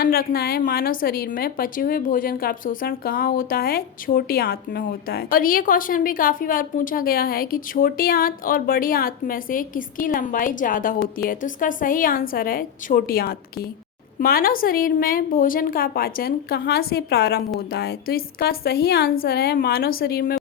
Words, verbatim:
ध्यान रखना है, मानव शरीर में पचे हुए भोजन का अवशोषण कहाँ होता है? छोटी आंत में होता है। और ये क्वेश्चन भी काफी बार पूछा गया है कि छोटी आंत और बड़ी आंत में से किसकी लंबाई ज्यादा होती है? तो इसका सही आंसर है छोटी आंत की। मानव शरीर में भोजन का पाचन कहाँ से प्रारंभ होता है? तो इसका सही आंसर है मानव शरीर में